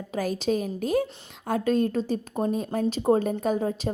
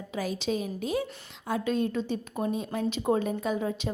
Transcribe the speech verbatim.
Try చేయండి. అటు ఇటు తిప్పుకొని మంచి గోల్డెన్ కలర్ వచ్చే